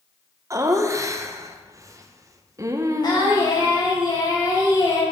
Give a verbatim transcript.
Oh. Mm. Oh yeah.